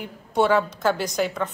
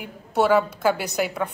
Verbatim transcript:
pôr a cabeça aí pra